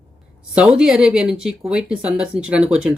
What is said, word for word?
Saudi Arabia నుంచి కువైట్ని సందర్శించడానికి వచ్చిన